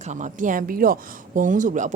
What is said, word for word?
ခါမှာပြန်ပြီးတော့ဝုန်းဆိုပြီးတော့